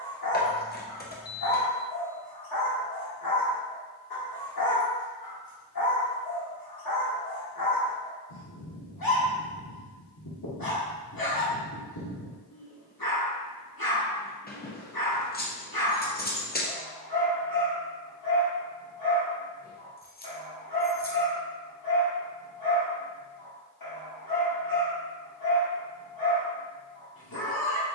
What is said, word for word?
(no speech)